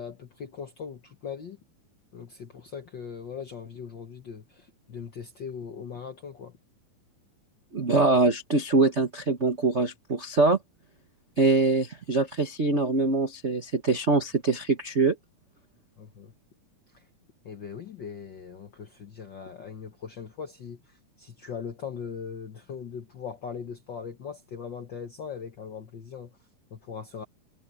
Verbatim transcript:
à peu près constant de toute ma vie. Donc c'est pour ça que voilà, j'ai envie aujourd'hui de, de me tester au, au marathon, quoi. Bah, je te souhaite un très bon courage pour ça et j'apprécie énormément ce- cet échange, c'était fructueux. Mhm. Et ben oui, ben, on peut se dire à, à une prochaine fois si, si tu as le temps de, de, de pouvoir parler de sport avec moi. C'était vraiment intéressant et avec un grand plaisir, on, on pourra se